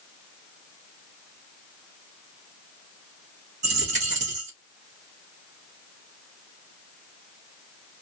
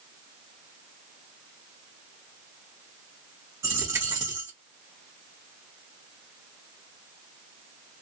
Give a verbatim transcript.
(no speech)